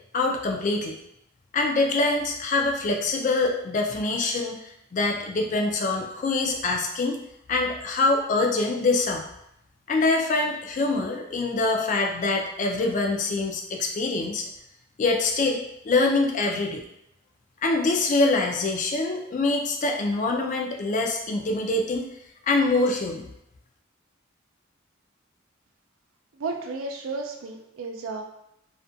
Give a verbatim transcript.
out completely. And deadlines have a flexible definition that depends on who is asking and how urgent they sound. And I find humor in the fact that everyone seems experienced, yet still learning every day. And this realization makes the environment less intimidating and more human. What reassures me is uh,